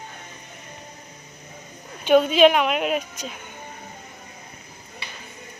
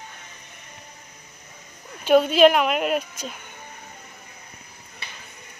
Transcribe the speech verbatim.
চোখ দিয়ে জল আমার বেরোচ্ছে।